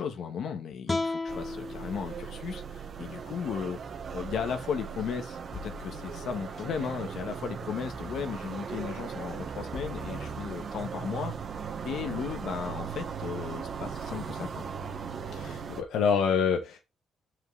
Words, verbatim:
ou à un moment, mais il faut que je fasse, heu, carrément un cursus et du coup, heu heu, il y a à la fois les promesses, peut-être que c'est ça mon problème, hein, j'ai à la fois les promesses de: «Ouais, mais je vais monter une agence en en trois semaines et je fais, heu, tant par mois» et le, ben, en fait, heu, c'est pas si simple que ça, quoi. Ouais, alors, heu